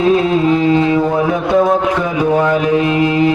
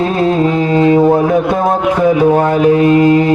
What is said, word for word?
ونتوكل عليه